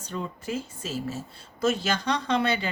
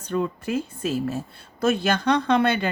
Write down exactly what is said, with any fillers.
Root three same है। तो यहाँ हम